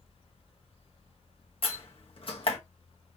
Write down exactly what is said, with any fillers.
(no speech)